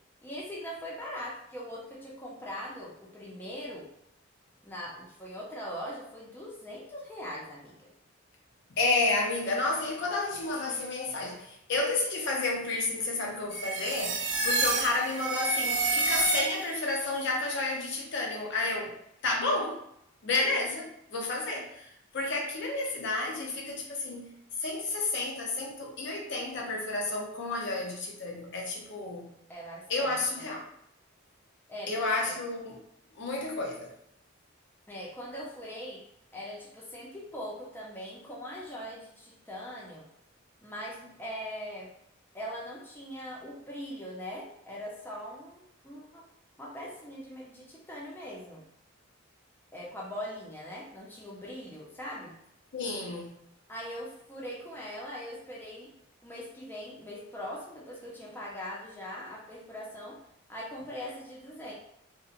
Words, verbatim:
E esse ainda foi barato, porque o outro que eu tinha comprado, o primeiro, na, que foi em outra loja, foi duzentos reais, amiga. É, amiga, nossa, e quando ela te mandou assim mensagem? Eu decidi fazer o piercing que você sabe que eu vou fazer, porque o cara me mandou assim, fica sem a perfuração já com a joia de titânio. Aí eu, tá bom, beleza, vou fazer. Porque aqui na minha cidade fica tipo assim, cento e sessenta, cento e oitenta a perfuração com a joia de titânio. É tipo, é, eu acho surreal. É, eu acho muita coisa. É, quando eu fui, era tipo cento e pouco também com a joia de titânio, mas é, ela não tinha o brilho, né? Era só um, uma, uma pecinha de, de titânio mesmo. É, com a bolinha, né? Não tinha o brilho, sabe? Sim. Aí eu furei com ela, aí eu esperei o mês que vem, mês próximo, depois que eu tinha pagado já a perfuração, aí comprei essa de duzentos.